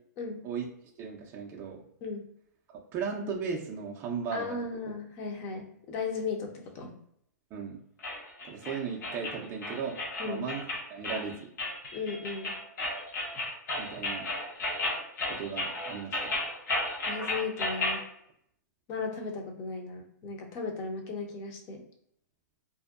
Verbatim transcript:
うん。を意識してるんか知らんけど、うん。プラントベースのハンバーガーとか、ああ、はいはい。大豆ミートってこと？うん。多分そういうの一回食べてんけど、うん。まあ、満足感得られず、うんうん。みたいなことがありました。大豆ミートね。まだ食べたことないな。なんか食べたら負けな気がして。